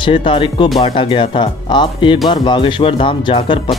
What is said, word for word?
छह तारीख को बांटा गया था। आप एक बार बागेश्वर धाम जाकर